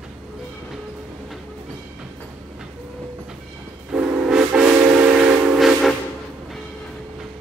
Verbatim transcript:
(no speech)